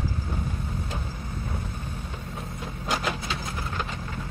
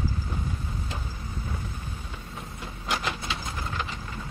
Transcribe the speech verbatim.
(no speech)